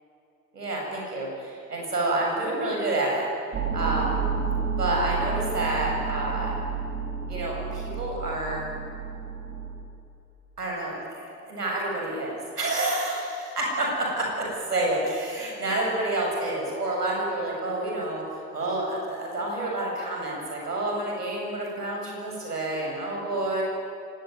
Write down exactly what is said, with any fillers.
Yeah, thank you. And so I'm doing really good at it. Um, but I noticed that, uh, you know, people are, I don't know, not everybody is. I don't know how to say it. Not everybody else is. Or a lot of people are like, oh, you know, well, uh, uh, I'll hear a lot of comments like, oh, I'm going to gain one hundred pounds from this today. And oh boy.